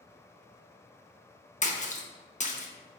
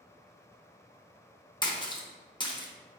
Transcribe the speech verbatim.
(no speech)